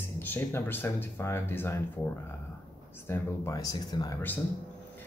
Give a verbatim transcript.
In shape number seventy-five, designed for uh, Stanville by Sixteen Iverson.